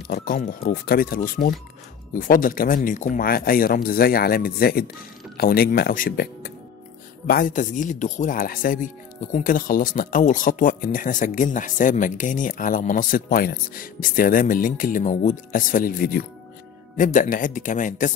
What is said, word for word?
ارقام وحروف كابيتال وسمول، ويفضل كمان ان يكون معاه اي رمز زي علامة زائد او نجمة او شباك. بعد تسجيل الدخول على حسابي نكون كده خلصنا اول خطوة، ان احنا سجلنا حساب مجاني على منصة باينانس باستخدام اللينك اللي موجود اسفل الفيديو. نبدأ نعد كمان تسع